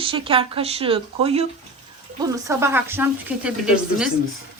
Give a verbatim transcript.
şeker kaşığı koyup bunu sabah akşam tüketebilirsiniz.